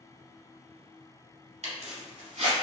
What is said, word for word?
(no speech)